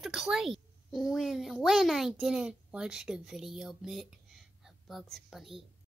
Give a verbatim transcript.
Clay. When when I didn't watch the video bit of Bugs Bunny.